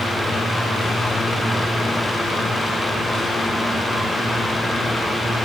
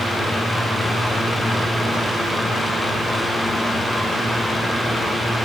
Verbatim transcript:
(no speech)